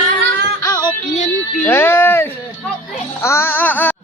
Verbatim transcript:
À, ộp nhân phí. À, à, à.